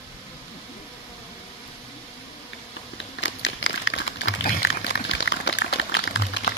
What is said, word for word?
(no speech)